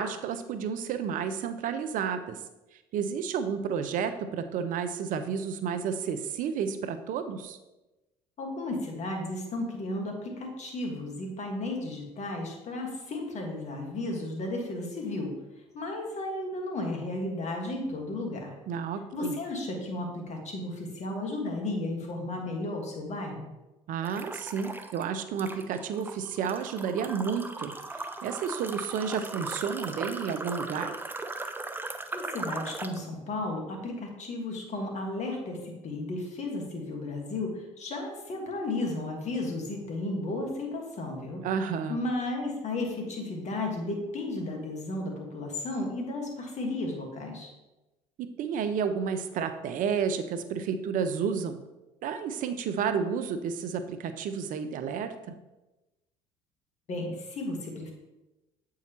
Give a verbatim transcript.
acho que elas podiam ser mais centralizadas. Existe algum projeto para tornar esses avisos mais acessíveis para todos? Algumas cidades estão criando aplicativos e painéis digitais para centralizar avisos da Defesa Civil, mas ainda não é realidade em todo lugar. Ah, ok. Você acha que um aplicativo oficial ajudaria a informar melhor o seu bairro? Ah, sim. Eu acho que um aplicativo oficial ajudaria muito. Essas soluções já funcionam bem em algum lugar? Em cidades como São Paulo, aplicativos como Alerta S P e Defesa Civil Brasil já centralizam avisos e têm boa aceitação, viu? Aham. Mas a efetividade depende da adesão da população e das parcerias locais. E tem aí alguma estratégia que as prefeituras usam para incentivar o uso desses aplicativos aí de alerta? Bem, se você